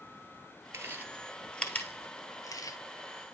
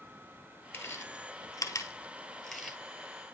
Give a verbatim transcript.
(no speech)